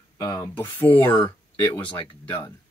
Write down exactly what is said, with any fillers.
um, before it was like done.